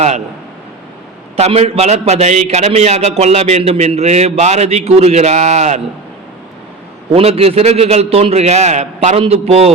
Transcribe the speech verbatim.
தமிழ் வளர்ப்பதை கடமையாக கொள்ள வேண்டும் என்று பாரதி கூறுகிறார். உனக்கு சிறகுகள் தோன்றுக, பறந்து போ.